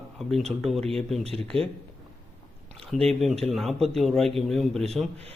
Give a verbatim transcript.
அப்படின்னு சொல்லிட்டு ஒரு ஏபிஎம்சி இருக்குது. அந்த ஏபிஎம்சியில் நாற்பத்தி ஒரு ரூபாய்க்கு மினிமம் ப்ரைஸும்